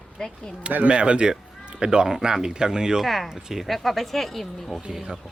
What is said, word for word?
ได้กินแม่เพิ่นจะไปดองน้ำอีกเที่ยงนึงอยู่โอเคแล้วก็ไปแช่อิ่มอีกโอเคครับผม